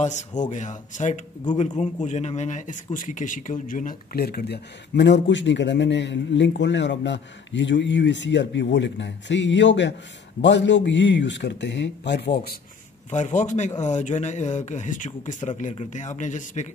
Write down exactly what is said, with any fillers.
पास हो गया। Site Google Chrome को जो है ना मैंने इस उसकी कैशी को जो है ना क्लियर कर दिया। मैंने और कुछ नहीं करा, मैंने लिंक खोलना है और अपना ये जो E you C R P वो लिखना है। सही, ये हो गया। बाज़ लोग ये यूज़ करते हैं फायरफॉक्स। फायरफॉक्स में जो है ना हिस्ट्री को किस तरह क्लियर करते हैं, आपने जैसे